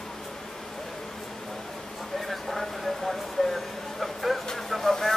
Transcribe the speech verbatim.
The business of America.